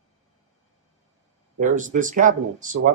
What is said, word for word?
There's this cabinet. So what